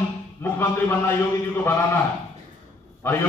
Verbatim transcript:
मुख्यमंत्री बनना, योगी जी को बनाना है। और